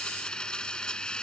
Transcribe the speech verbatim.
(no speech)